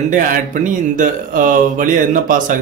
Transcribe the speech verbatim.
ரெண்டையும் ஆட் பண்ணி இந்த வழியாக என்ன பாஸ் ஆகுது